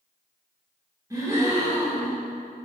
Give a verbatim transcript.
(no speech)